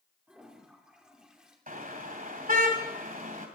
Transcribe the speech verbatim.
(no speech)